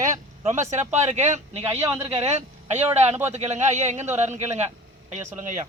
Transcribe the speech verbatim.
ரொம்ப சிறப்பாக இருக்குது. இன்றைக்கி ஐயா வந்திருக்காரு. ஐயாவோட அனுபவத்தை கேளுங்க. ஐயா எங்கேருந்து வராருன்னு கேளுங்க. ஐயா சொல்லுங்க ஐயா.